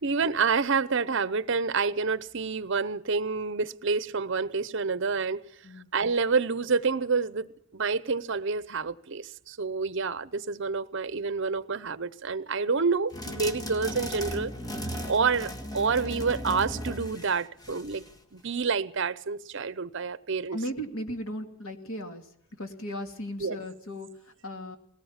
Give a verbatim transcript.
Even I have that habit, and I cannot see one thing misplaced from one place to another, and I'll never lose a thing because the, my things always have a place. So yeah, this is one of my even one of my habits, and I don't know, maybe girls in general, or or we were asked to do that, um, like be like that since childhood by our Or parents. maybe maybe we don't like chaos because chaos seems uh, so Yes. uh,